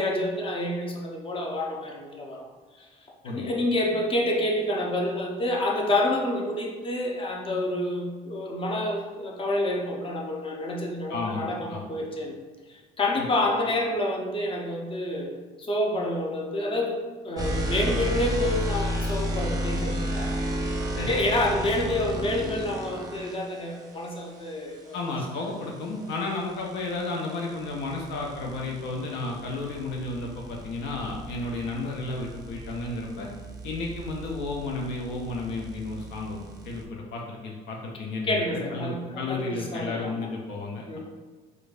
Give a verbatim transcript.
வந்து நான் ஏற்கனவே சொன்னது போல வாழும் பயணத்தில் வரும். நீங்கள் இப்போ கேட்ட கேள்விக்கான பதில் வந்து அந்த தருணங்கள் முடிந்து அந்த ஒரு ஒரு மன கவலையில் இருப்போம்ல, நம்ம நினச்சது நடக்காமல் போயிடுச்சு. கண்டிப்பாக அந்த நேரத்தில் வந்து எனக்கு வந்து சோகப்படல் வந்து அதாவது வேணுமே சோகப்படல், ஏன்னா அது மேலும் மேலும் மேலும் நம்ம வந்து ஏதாவது மனசை வந்து ஆமாம் சோகப்படுத்தும். ஆனால் நமக்கு அப்போ ஏதாவது அந்த மாதிரி கொஞ்சம் மனசு ஆக்குற மாதிரி, இப்போ வந்து நான் கல்லூரி முடிஞ்சு வந்தப்போ பார்த்தீங்கன்னா என்னுடைய நண்பர்கள்லாம் விட்டு போயிட்டாங்கிறப்ப இன்னைக்கும் வந்து ஓ மனமே ஓ மனமே அப்படின்னு ஒரு சாங் வரும். கேள்விப்பட்டு பார்த்துருக்கீங்க பார்த்துருக்கீங்க கல்லூரியில் எல்லாரும் முடிஞ்சு போவாங்க.